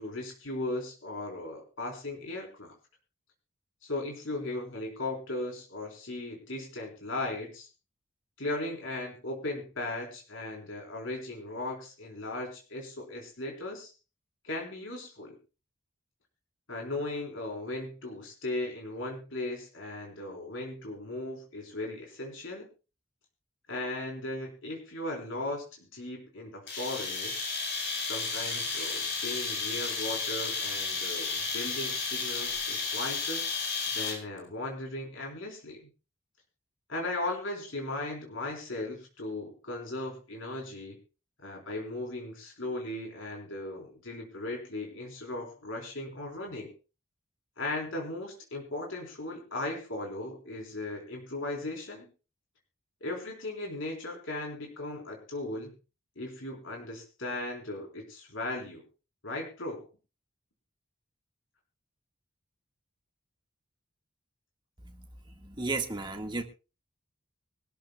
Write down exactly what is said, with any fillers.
rescuers, or uh, passing aircraft. So, if you hear helicopters or see distant lights, clearing an open patch and uh, arranging rocks in large S O S letters can be useful. Uh, knowing uh, when to stay in one place and uh, when to move is very essential. And uh, if you are lost deep in the forest, sometimes uh, staying near water and uh, building signals is wiser than uh, wandering aimlessly. And I always remind myself to conserve energy uh, by moving slowly and uh, deliberately instead of rushing or running. And the most important rule I follow is uh, improvisation. Everything in nature can become a tool if you understand uh, its value, right, bro? Yes, man, you're